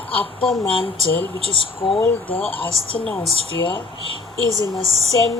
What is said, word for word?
upper mantle, which is called the asthenosphere, is in a semi